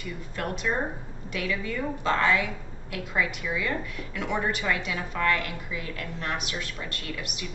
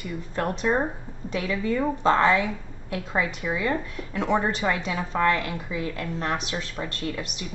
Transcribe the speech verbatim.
to filter data view by a criteria in order to identify and create a master spreadsheet of student